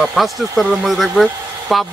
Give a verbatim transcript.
first স্তরের মধ্যে থাকবে পাবনা